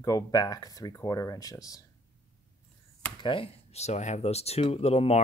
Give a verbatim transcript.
go back three quarter inches. Okay, so I have those two little marks.